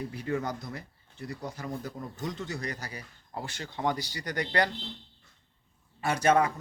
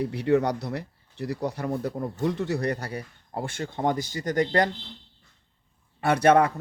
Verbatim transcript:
এই ভিডিওর মাধ্যমে যদি কথার মধ্যে কোনো ভুল ত্রুটি হয়ে থাকে অবশ্যই ক্ষমা দৃষ্টিতে দেখবেন। আর যারা এখন